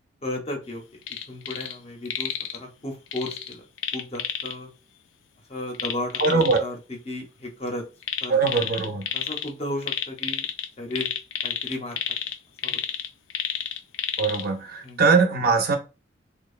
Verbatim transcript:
कळतं की ओके इथून पुढे ना मे बी तू स्वतःला खूप फोर्स केलं. खूप जास्त असं दबाव टाकला बरोबर. स्वतःवरती की हे करच, करच. बरोबर, बरोबर. असं खूपदा होऊ शकतं की शरीर काहीतरी मारत आहे असं होतं. बरोबर. हं. तर माझं